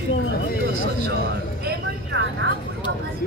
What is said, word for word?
Every